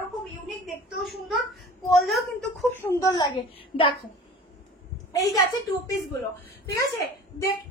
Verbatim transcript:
খুব ইউনিক, দেখতেও সুন্দর, পরলেও কিন্তু খুব সুন্দর লাগে। দেখো এই গেছে টু পিস গুলো, ঠিক আছে। দেখ